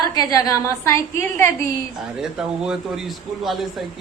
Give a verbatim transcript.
के जगह में साइकिल दे दी। अरे तो वो तोरी स्कूल वाले साइकिल